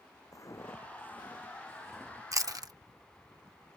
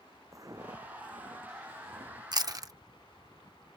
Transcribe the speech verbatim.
(no speech)